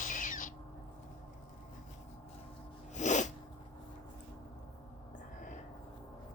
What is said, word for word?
(no speech)